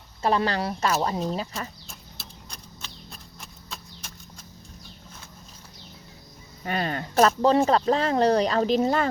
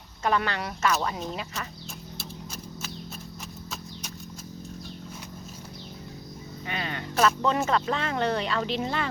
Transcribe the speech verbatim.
กระมังเก่าอันนี้นะคะอ่ากลับบนกลับล่างเลยเอาดินล่าง